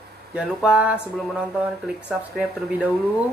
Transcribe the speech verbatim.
Jangan lupa sebelum menonton klik subscribe terlebih dahulu.